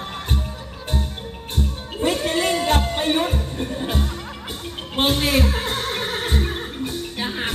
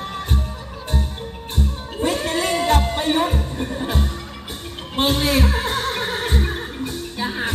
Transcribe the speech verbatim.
ฟิชเชอร์ลิงกับประยุทธ์มึงนี่